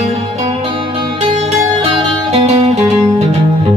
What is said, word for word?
(no speech)